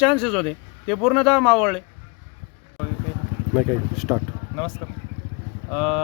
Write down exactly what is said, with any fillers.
Chances होते ते पूर्णतः मावळले. स्टार्ट. नमस्कार.